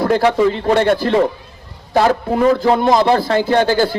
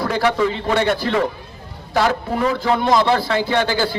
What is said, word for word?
রেখা তৈরি করে গেছিল তার পুনর্জন্ম আবার সাঁইথিয়া থেকে